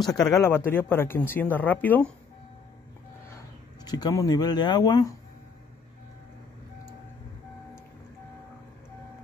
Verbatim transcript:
Vamos a cargar la batería para que encienda rápido. Checamos nivel de agua.